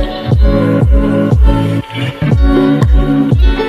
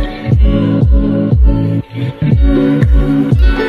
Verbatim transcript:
(no speech)